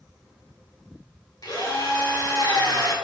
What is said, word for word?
(no speech)